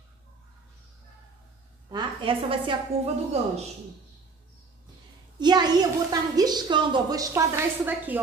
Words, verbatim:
Tá? Essa vai ser a curva do gancho. E aí eu vou estar riscando, ó, vou esquadrar isso daqui, ó.